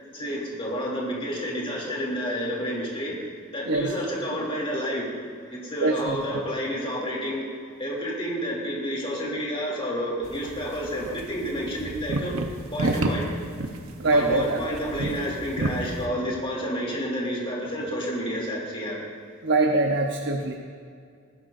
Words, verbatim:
It's it's one of the biggest disaster in the European history. That news Yes, also covered by the live. It's uh, how the exactly. plane is operating. Everything that will be social medias or uh, newspapers, everything they mentioned it like a point to point. Right, What right, what right. point the plane has been crashed. All these points are mentioned in the newspapers and social media apps. Yeah. Right, right, absolutely.